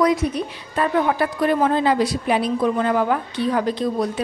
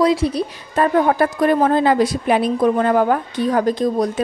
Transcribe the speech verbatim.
করি ঠিকই, তারপর হঠাৎ করে মনে হয় না বেশি প্ল্যানিং করবো না বাবা, কী হবে কেউ বলতে